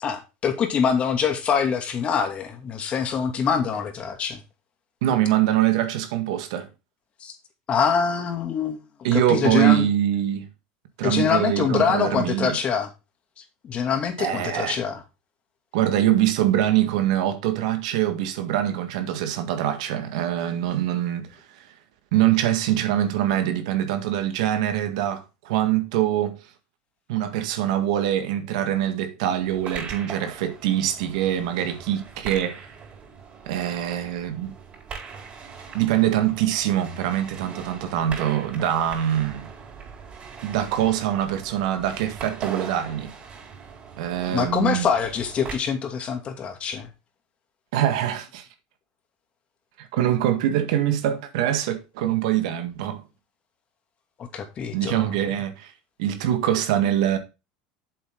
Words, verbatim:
Ah, per cui ti mandano già il file finale, nel senso non ti mandano le tracce. No, mi mandano le tracce scomposte. Ah, ho E io capito. General- poi, E tramite generalmente i un brano programmer, quante mi... tracce ha? Generalmente quante Eh, tracce ha? guarda, io ho visto brani con otto tracce, ho visto brani con centosessanta tracce. Eh, non, non- non c'è sinceramente una media, dipende tanto dal genere, da quanto una persona vuole entrare nel dettaglio, vuole aggiungere effettistiche, magari chicche. Eh, dipende tantissimo, veramente tanto tanto tanto da, mm, da cosa una persona, da che effetto vuole dargli. Ma come Ehm, fai a gestirti centosessanta tracce? eh, con un computer che mi sta presso e con un po' di tempo. Ho Diciamo capito. che il trucco sta nel